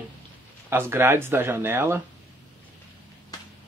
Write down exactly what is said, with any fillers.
as grades da janela.